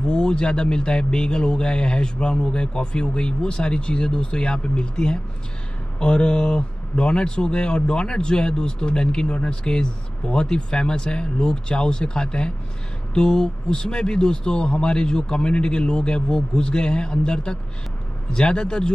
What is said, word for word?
वो ज़्यादा मिलता है। बेगल हो गया या हैश ब्राउन हो गए, कॉफ़ी हो गई, वो सारी चीज़ें दोस्तों यहाँ पे मिलती हैं। और डोनट्स हो गए, और डोनट्स जो है दोस्तों डंकिन डोनट्स के बहुत ही फेमस है, लोग चाव से खाते हैं। तो उसमें भी दोस्तों हमारे जो कम्युनिटी के लोग हैं वो घुस गए हैं अंदर तक। ज़्यादातर जो